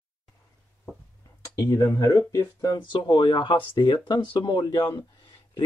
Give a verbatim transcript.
I den här uppgiften så har jag hastigheten som oljan